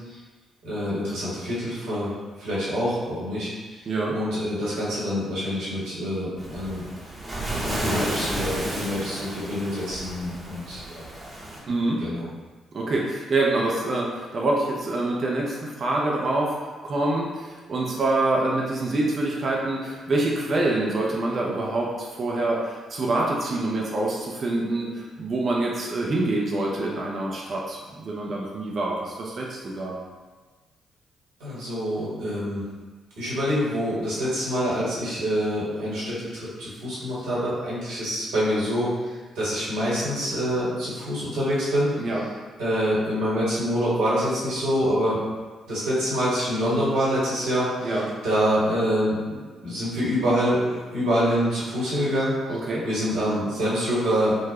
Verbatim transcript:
Äh, interessante Viertel ver vielleicht auch, warum nicht? Ja. Und, äh, das Ganze dann wahrscheinlich mit, äh, einem Google Maps oder Apple Maps in Verbindung setzen und ja, Mhm. genau. Okay, ja genau, das, äh da wollte ich jetzt, äh, mit der nächsten Frage drauf kommen, und zwar, äh, mit diesen Sehenswürdigkeiten. Welche Quellen sollte man da überhaupt vorher zu Rate ziehen, um jetzt rauszufinden, wo man jetzt, äh, hingehen sollte in einer Stadt, wenn man da noch nie war? Was was rätst du da? Also, ähm, ich überlege, wo das letzte Mal, als ich, äh, einen Städtetrip zu Fuß gemacht habe, eigentlich ist es bei mir so, dass ich meistens, äh, zu Fuß unterwegs bin. Ja. Äh, in meinem letzten Urlaub war das jetzt nicht so, aber das letzte Mal, als ich in London war letztes Jahr, Ja. da, äh, sind wir überall überall hin zu Fuß hingegangen. Okay. Wir sind am Thames River